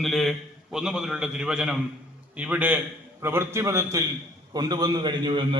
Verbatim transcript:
ഒന്ന് മുതലുള്ള തിരുവചനം ഇവിടെ പ്രവൃത്തിപദത്തിൽ കൊണ്ടുവന്നു കഴിഞ്ഞു എന്ന്